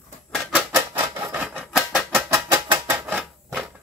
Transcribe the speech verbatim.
(no speech)